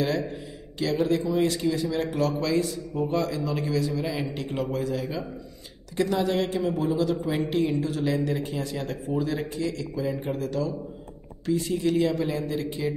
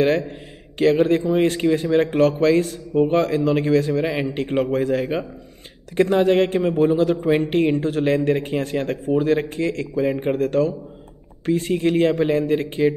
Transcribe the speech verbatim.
रहा है कि अगर देखूँगा इसकी वजह से मेरा क्लॉकवाइज होगा, इन दोनों की वजह से मेरा एंटी क्लॉकवाइज आएगा। तो कितना आ जाएगा कि मैं बोलूँगा तो ट्वेंटी इंटू जो लेंथ दे रखी है यहाँ से यहाँ तक फोर दे रखी है, इक्वलेंट कर देता हूँ। पी सी के लिए यहाँ पे लेंथ दे रखी है